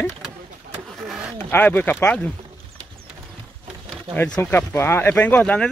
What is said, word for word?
Ah, é boi capado? É, eles são capados. É pra engordar, né?